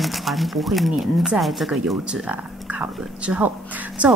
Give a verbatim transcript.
团不会粘在这个油脂啊烤了之后。So